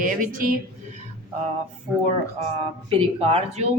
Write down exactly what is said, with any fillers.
Gravity uh, for uh, pericardium